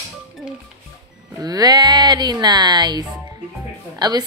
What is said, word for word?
Very nice. अब